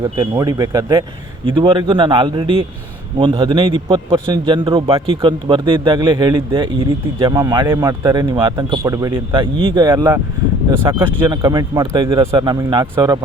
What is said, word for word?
ಆಗುತ್ತೆ ನೋಡಿಬೇಕಾದ್ರೆ. ಇದುವರೆಗೂ ನಾನು ಆಲ್ರೆಡಿ ಒಂದು ಹದಿನೈದು ಇಪ್ಪತ್ತು ಪರ್ಸೆಂಟ್ ಜನರು ಬಾಕಿ ಕಂತು ಬರದೇ ಇದ್ದಾಗಲೇ ಹೇಳಿದ್ದೆ ಈ ರೀತಿ ಜಮಾ ಮಾಡೇ ಮಾಡ್ತಾರೆ, ನೀವು ಆತಂಕ ಪಡಬೇಡಿ ಅಂತ. ಈಗ ಎಲ್ಲ ಸಾಕಷ್ಟು ಜನ ಕಮೆಂಟ್ ಮಾಡ್ತಾಯಿದ್ದೀರಾ, ಸರ್ ನಮಗೆ ನಾಲ್ಕು ಸಾವಿರ